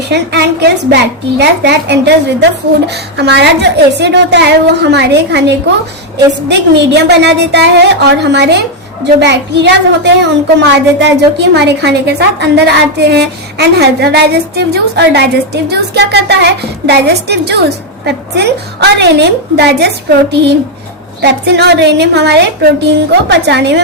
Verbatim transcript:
and kills bacteria that enters with the food. हमारा जो acid होता है वो हमारे खाने को एसिडिक मीडियम बना देता है और हमारे जो बैक्टीरिया होते हैं उनको मार देता है जो कि हमारे खाने के साथ अंदर आते हैं. And help the digestive juice. और डाइजेस्टिव जूस क्या करता है? डाइजेस्टिव जूस पेप्सिन और रेनिन डाइजेस्ट प्रोटीन. पेप्सिन और रेनिन हमारे प्रोटीन को पचाने में